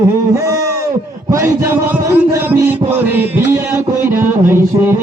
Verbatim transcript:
পায়জামা পাঞ্জাবি পরে বিয়া কইরা আইছে